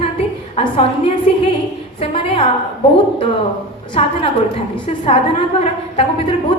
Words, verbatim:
सन्यासी हे से माने बहुत साधना करथांती से साधना द्वारा ताको भीतर बहुत